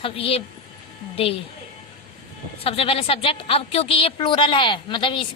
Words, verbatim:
ये डे सबसे पहले सब्जेक्ट। अब क्योंकि ये प्लूरल है, मतलब इस